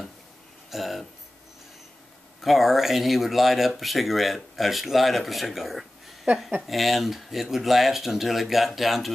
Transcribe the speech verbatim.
uh, car, and he would light up a cigarette, uh, light up a cigar, and it would last until it got down to